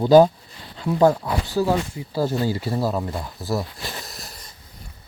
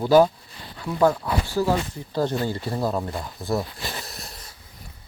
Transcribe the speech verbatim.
보다 한 발 앞서갈 수 있다, 저는 이렇게 생각을 합니다. 그래서